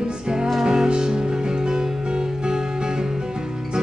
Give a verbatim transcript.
stashing